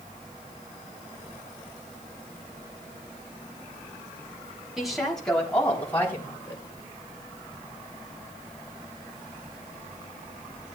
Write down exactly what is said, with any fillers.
He shan't go at all if I can help it.